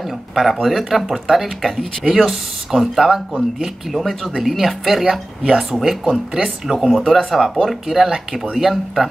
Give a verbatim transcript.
para poder transportar el caliche. Ellos contaban con diez kilómetros de líneas férreas y a su vez con tres locomotoras a vapor que eran las que podían transportar